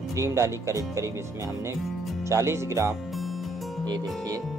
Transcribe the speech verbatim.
cream डाली करीब करीब इसमें हमने चालीस ग्राम, ये देखिए